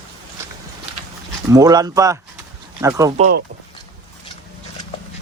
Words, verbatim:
Umulan pa. Naku po.